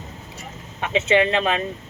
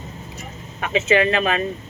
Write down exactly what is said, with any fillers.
Pakishare naman